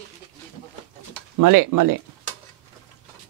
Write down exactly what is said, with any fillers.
Mali, mali.